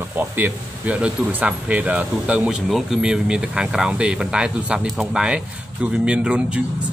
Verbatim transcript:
ขอบเตียดเวลาโดยตู้สับเพจตู้เติมมวยจำนวนคือมีมีแต่ทางกลางแต่บรรดาตู้สับนี่พองได้คือมีรุ่น